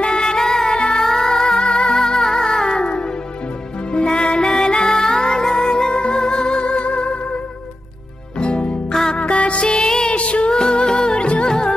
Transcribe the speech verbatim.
আকাশে সূর্য